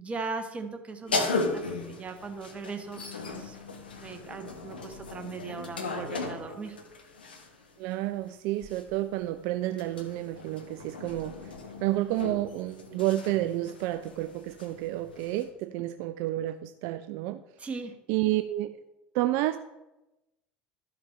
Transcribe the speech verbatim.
ya siento que eso me cuesta, porque ya cuando regreso, pues, me, a lo mejor me cuesta otra media hora volverme a dormir. Claro, sí, sobre todo cuando prendes la luz, me imagino que sí es como, a lo mejor como un golpe de luz para tu cuerpo, que es como que, ok, te tienes como que volver a ajustar, ¿no? Sí. Y tomas